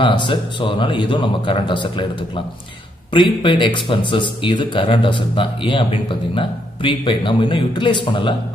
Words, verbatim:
Asset. So அதனால இதுவும் நம்ம கரண்ட் அசெட்ல எடுத்துக்கலாம். ப்ரீபெய்ட் எக்ஸ்பென்சஸ் இது கரண்ட் அசெட் தான். ஏன் அப்படின்னு பாத்தீங்கன்னா ப்ரீபெய்ட் நம்ம இன்னும் யூட்டிலைஸ் பண்ணல,